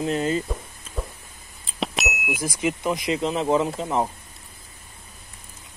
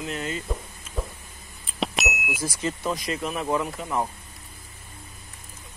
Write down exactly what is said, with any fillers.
Aí, os inscritos estão chegando agora no canal.